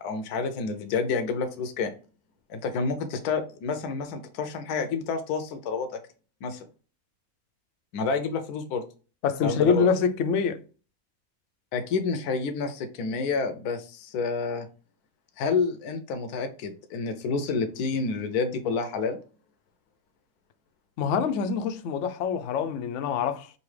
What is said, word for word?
او مش عارف ان الفيديوهات دي هتجيب لك فلوس كام. انت كان ممكن تشتغل مثلا مثلا انت بتعرفش تعمل حاجه، اكيد بتعرف توصل طلبات اكل مثلا، ما ده هيجيب لك فلوس برضه. بس مش او هجيب له نفس طلبات الكميه. اكيد مش هيجيب نفس الكميه، بس آه، هل انت متاكد ان الفلوس اللي بتيجي من الفيديوهات دي كلها حلال؟ ما هو انا مش عايزين نخش في موضوع حلال وحرام، لان انا ما اعرفش.